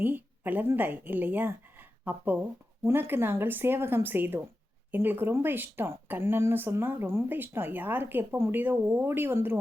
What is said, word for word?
நீ வளர்ந்தாய் இல்லையா? அப்போது உனக்கு நாங்கள் சேவகம் செய்தோம். எங்களுக்கு ரொம்ப இஷ்டம். கண்ணன்னு சொன்னால் ரொம்ப இஷ்டம். யாருக்கு எப்போ முடியுதோ ஓடி வந்துடுவோம்.